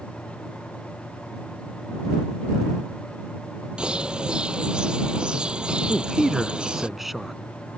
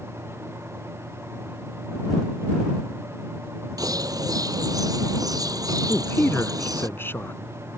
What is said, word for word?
"Oh, Peter," said Sean.